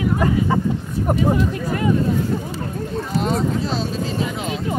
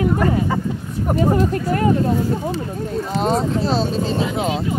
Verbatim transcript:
Men jag får skicka över dem om det kommer. Ja, ja, om det blir bra.